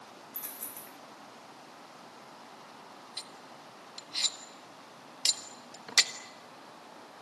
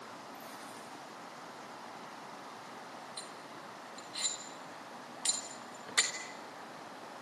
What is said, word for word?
(no speech)